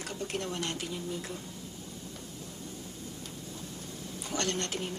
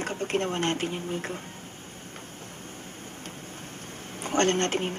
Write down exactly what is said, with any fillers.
Kapag ginawa natin yun, Nico. Kung alam natin yun.